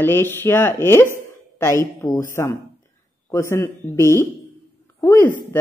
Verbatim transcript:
Malaysia is Thaipusam. Question B. Who is the